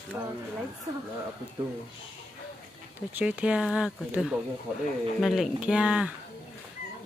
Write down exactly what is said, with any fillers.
tôi chơi theo của tôi mà lệnh theo